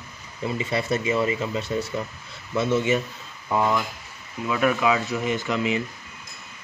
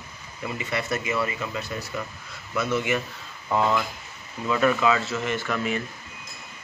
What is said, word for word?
Seventy five तक गया और ये कंप्रेसर इसका बंद हो गया। और इन्वर्टर कार्ड जो है इसका मेन